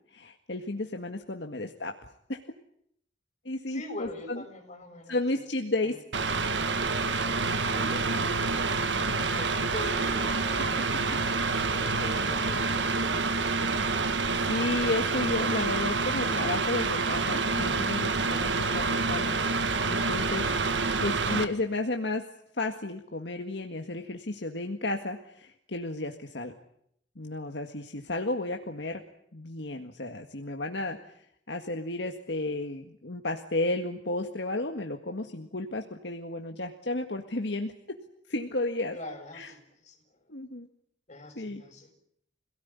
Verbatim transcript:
El fin de semana es cuando me destapo. Y sí, Sí, pues bueno, yo son también más o son menos, mis cheat days. eh, me considero un un trabajador excepcional. Sí, es que yo bueno, es como trabajo desde casa, pues no tengo necesidad de estar totalmente activa. Entonces, pues, me se me hace más fácil comer bien y hacer ejercicio de en casa que los días que salgo. No, o sea, si si salgo voy a comer bien, o sea, si me van a a servir, este, un pastel, un postre o algo, me lo como sin culpas porque digo: "Bueno, ya, ya me porté bien cinco días". Claro, es así, es así. Ujú. Es así, es Sí. así.